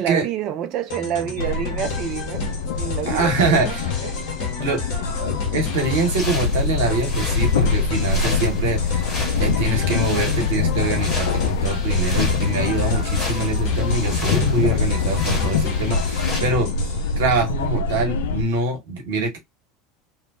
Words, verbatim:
En la vida, muchacho, en la vida, dime así, dime. En la vida. Lo, experiencia como tal en la vida, pues sí, porque al final siempre eh, tienes que moverte, tienes que organizarte con todo tu dinero, y me ha ayudado muchísimo en ese tema, y yo soy muy organizado con todo ese tema, pero trabajo como tal, no, mire que